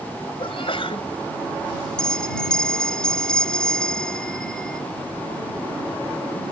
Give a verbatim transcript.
(no speech)